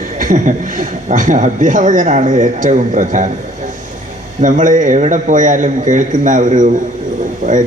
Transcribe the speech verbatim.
അധ്യാപകനാണ് ഏറ്റവും പ്രധാനം. നമ്മൾ എവിടെ പോയാലും കേൾക്കുന്ന ഒരു